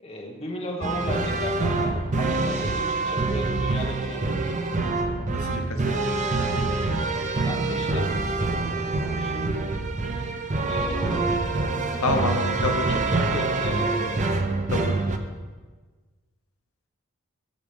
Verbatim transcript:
Eee, bir milyon falan verecekler bana. Ama yine de yemek için buraya bugün geldim. Nasıl birkaç milyon? Kanka işte şimdi eee Tamam. Kabul. yok, evet. Kabul.